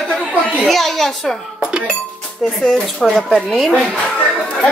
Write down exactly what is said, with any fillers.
Yeah, yeah, sure. This is for the pernil.